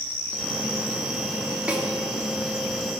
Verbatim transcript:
(no speech)